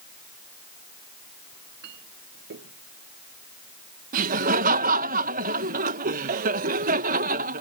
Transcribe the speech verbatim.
(no speech)